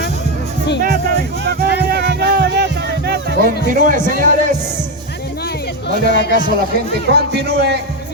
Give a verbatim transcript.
Sí. Continúe, señores. No le hagan caso a la gente. Continúe.